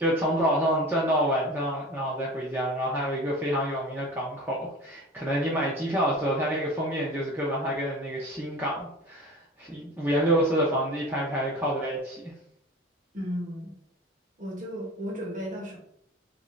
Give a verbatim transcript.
就从早上站到晚上，然后再回家。然后还有一个非常有名的港口，可能你买机票的时候，它那个封面就是哥本哈根的那个新港，五颜六色的房子一排排靠在一起。嗯，我就我准备到时候